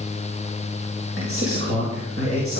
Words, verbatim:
At six o'clock, I ate